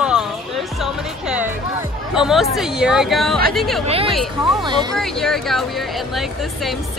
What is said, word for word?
There's so many kids. Almost a year ago, I think it wait, over a year ago, we were in like the same city.